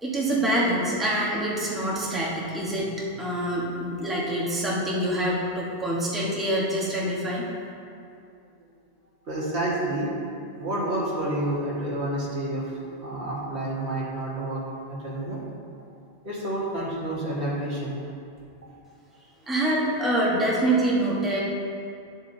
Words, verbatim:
It is a balance and it's not static. Is it um, like it's something you have to constantly adjust and refine? Precisely, what works for you at one stage of, uh, of life might not work at another. It's all continuous adaptation. I have uh, definitely noted